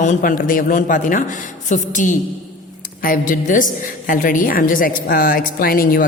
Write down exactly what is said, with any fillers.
Count பண்ணுறது எவ்வளோன்னு பார்த்தீங்கன்னா fifty. I have did this already. I'm just exp uh, explaining you